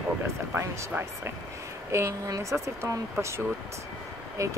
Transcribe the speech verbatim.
אוגוסט אלפיים שבע עשרה. אני עושה סרטון פשוט